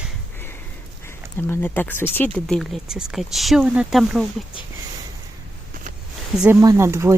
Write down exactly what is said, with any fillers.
На мене так сусіди дивляться, скажуть, що вона там робить. Зима на дворі.